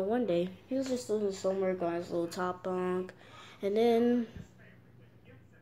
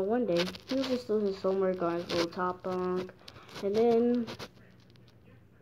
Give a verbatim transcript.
One day, he was just living somewhere, got his little top bunk, and then